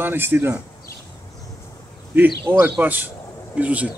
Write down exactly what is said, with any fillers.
dvanaesti dan. I ovaj pas izuzetno.